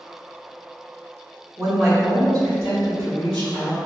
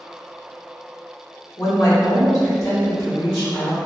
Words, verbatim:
When my old detective reached out